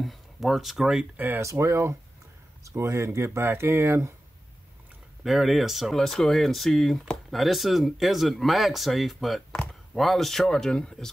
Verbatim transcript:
works great as well. Let's go ahead and get back in. There it is. So let's go ahead and see. Now this isn't, isn't MagSafe, but wireless charging is